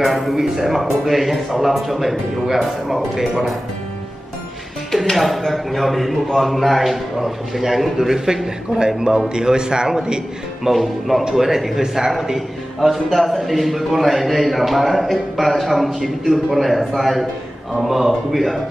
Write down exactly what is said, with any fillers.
Quý vị sẽ mặc ok nhé, sáu mươi lăm cho bảy mươi ki lô gam sẽ mặc ok con này. Tiếp theo chúng ta cùng nhau đến một con này, đó là một cái nhánh Griffith này. Con này màu thì hơi sáng một tí, màu nọn chuối này thì hơi sáng một tí. À, chúng ta sẽ đến với con này, đây là mã X ba trăm chín mươi tư, con này là size uh, M quý vị ạ.